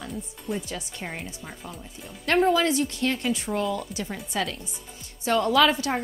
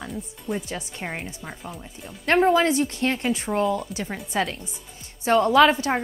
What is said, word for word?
with just carrying a smartphone with you. Number one is you can't control different settings. So a lot of photographers